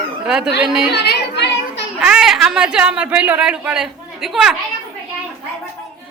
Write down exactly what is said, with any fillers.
રાધુબેન ને આ અમાર જો અમાર ભઈલો રાડું પાડે દીકવા